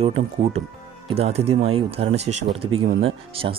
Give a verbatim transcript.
ഓട്ടം കൂട്ടും. ഇത് ആത്യന്തികമായി ഉദ്ധാരണശേഷി വർദ്ധിപ്പിക്കുമെന്ന് ശാസ്ത്ര